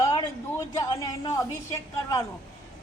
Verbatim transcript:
જળ દૂધ અને એનો અભિષેક કરવાનો.